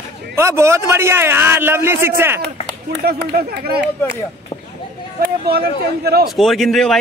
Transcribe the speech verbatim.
ओ बहुत बढ़िया यार, लवली सिक्स है। उल्टा उल्टा फेंक रहा है, बहुत बढ़िया। बॉलर चेंज करो। स्कोर गिन रहे हो भाई?